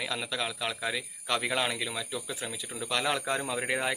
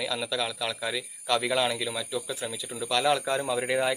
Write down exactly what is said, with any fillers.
അന്നത്തെ കാലത്തെ ആൾക്കാർ കവികളാണെങ്കിലും മറ്റുമൊക്കെ ശ്രമിച്ചിട്ടുണ്ട്. പല ആൾക്കാരും അവരുടേതായ